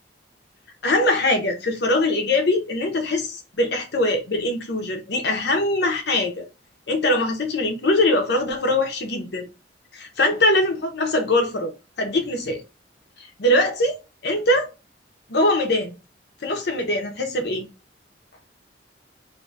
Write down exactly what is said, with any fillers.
اهم حاجه في الفراغ الايجابي ان انت تحس بالاحتواء، بالانكلوجر، دي اهم حاجه. انت لو ما حسيتش بالانكلوجر يبقى الفراغ ده فراغ وحش جدا. فانت لازم تحط نفسك جوه الفراغ. هديك مثال. دلوقتي انت جوه ميدان، في نص الميدان، هتحس بايه؟